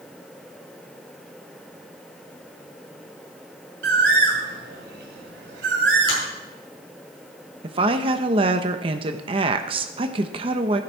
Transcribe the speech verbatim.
If I had a ladder and an axe, I could cut away